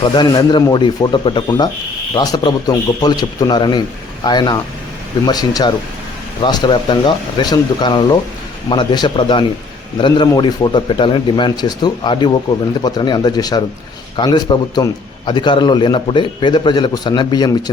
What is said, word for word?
ప్రధాని నరేంద్ర మోడీ ఫోటో పెట్టకుండా రాష్ట్ర ప్రభుత్వం గొప్పలు చెప్తున్నారని ఆయన విమర్శించారు. రాష్ట్ర వ్యాప్తంగా రేషన్ దుకాణాలలో మన దేశ ప్రధాని నరేంద్ర మోడీ ఫోటో పెట్టాలని డిమాండ్ చేస్తూ ఆర్డీఓకు వినతి పత్రాన్ని అందజేశారు. కాంగ్రెస్ ప్రభుత్వం అధికారంలో లేనప్పుడే పేద ప్రజలకు సన్నబియ్యం ఇచ్చిన